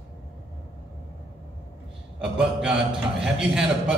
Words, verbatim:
A but God time. Have you had a but